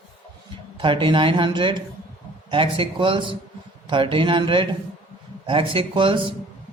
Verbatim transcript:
thirty-nine hundred, x equals thirteen hundred, x equals